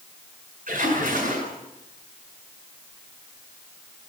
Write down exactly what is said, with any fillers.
(no speech)